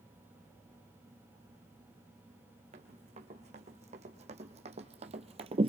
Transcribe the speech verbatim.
(no speech)